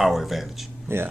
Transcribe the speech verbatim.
our advantage. Yeah.